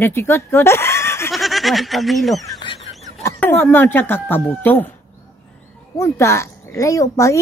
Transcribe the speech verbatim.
Natikot-kot. Wala pamilo. Ako man sa kakpabuto. Unta, layo pa